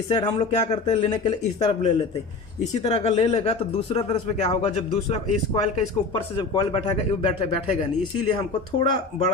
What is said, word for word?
इस साइड हम लोग क्या करते हैं लेने के लिए इस तरफ ले लेते हैं। इसी तरह अगर ले लेगा तो दूसरा तरफ पे क्या होगा, जब दूसरा इस कॉइल का इसके ऊपर से जब कॉइल बैठेगा ये बैठे बैठेगा नहीं, इसीलिए हमको थोड़ा बड़ा